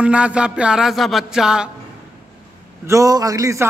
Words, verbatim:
नन्हा सा प्यारा सा बच्चा जो अगली साल